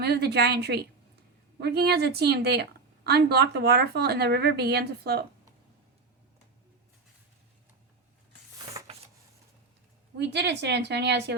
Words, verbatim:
Move the giant tree. Working as a team, they unblocked the waterfall and the river began to flow. We did it, said Antonio as he